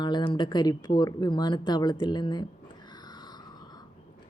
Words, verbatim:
നാളെ നമ്മുടെ കരിപ്പൂർ വിമാനത്താവളത്തിൽ നിന്ന്